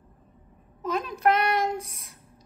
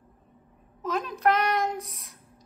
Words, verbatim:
Morning, friends.